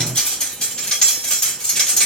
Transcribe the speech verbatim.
(no speech)